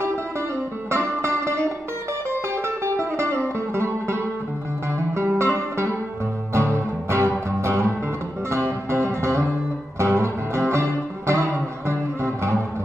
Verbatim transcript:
(no speech)